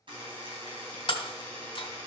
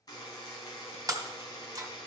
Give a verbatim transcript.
(no speech)